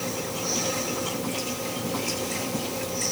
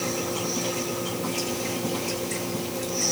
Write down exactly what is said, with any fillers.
(no speech)